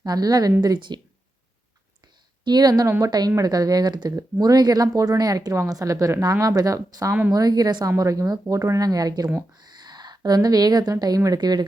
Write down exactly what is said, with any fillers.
நல்லா வெந்துருச்சு. கீரை வந்து ரொம்ப டைம் எடுக்காது வேகிறதுக்கு. முருங்கைக்கீரைலாம் போட்டோடனே இறக்கிடுவாங்க சில பேர். நாங்களாம் அப்படி தான் சாம்பார் முருங்கைக்கீரை சாம்பார் வைக்கும்போது போட்டோடனே நாங்கள் இறக்கிடுவோம். அது வந்து வேகிறதுக்கு டைம் எடுக்கவே எடுக்க